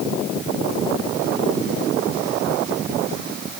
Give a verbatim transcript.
(no speech)